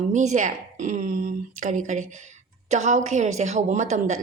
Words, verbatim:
ꯃꯤꯁꯦ ꯀꯔꯤ ꯀꯔꯤ ꯆꯥꯛꯍꯥꯎ ꯈꯦꯔꯁꯦ ꯍꯧꯕ ꯃꯇꯝꯗ